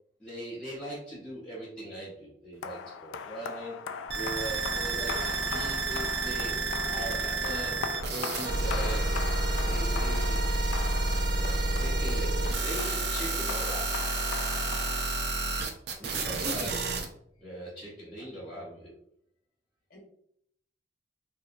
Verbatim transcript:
they they like to do everything I do. They like to go running. They like, they like to eat. They, they are uh, those, uh, they, they, they, they eat chicken a lot. Yeah, chicken. They eat a lot of it.